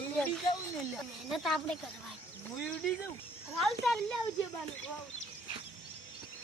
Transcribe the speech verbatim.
ઉડી જાવ ને લે મહેનત આપણે કરવા હું ઉડી જાવ હાલ તાર લેવજે બાનું